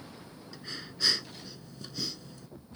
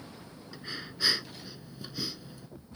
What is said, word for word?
(no speech)